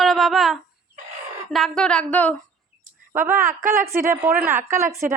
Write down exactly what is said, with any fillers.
বাবা ডাক দাও ডাক দাও বাবা আক্কা লাগছে রে পড়ে না আক্কা লাগছে